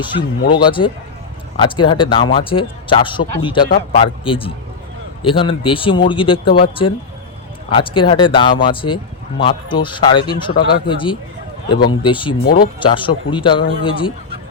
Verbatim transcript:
দেশি মোরগ আছে, আজকের হাটে দাম আছে চারশো কুড়ি টাকা পার কেজি। এখানে দেশি মুরগি দেখতে পাচ্ছেন, আজকের হাটে দাম আছে মাত্র সাড়ে তিনশো টাকা কেজি এবং দেশি মোরগ চারশো কুড়ি টাকা কেজি।